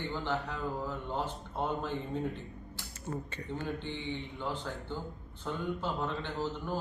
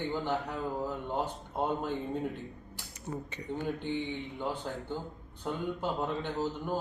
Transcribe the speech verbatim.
Even I have uh, lost all my immunity. Okay. Immunity loss ಆಯಿತು. ಸ್ವಲ್ಪ ಹೊರಗಡೆ ಹೋದ್ರೂ